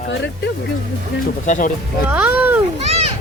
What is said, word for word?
Correct. Super. Sasha, what? Wow.